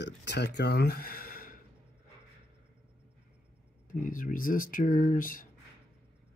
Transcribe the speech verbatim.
tack on these resistors.